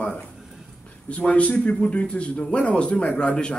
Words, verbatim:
It's when you see people doing things you don't. When I was doing my graduation,